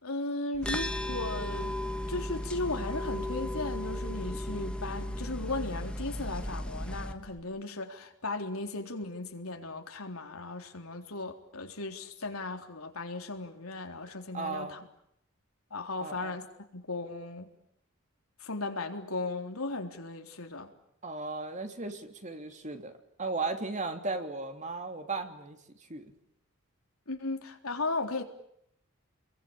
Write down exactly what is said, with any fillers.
嗯，如果就是其实我还是很推荐，就是你去巴，就是如果你要是第一次来法国，那肯定就是巴黎那些著名的景点都要看嘛，然后什么坐呃去塞纳河、巴黎圣母院，然后圣心大教堂，啊然后凡尔赛宫、枫丹白露宫都很值得一去的。哦，那确实确实是的。啊，我还挺想带我妈、我爸他们一起去的。嗯，然后呢，我可以